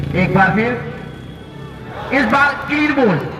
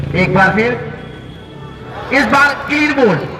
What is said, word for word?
एक बार फिर, इस बार क्लीन बोल्ड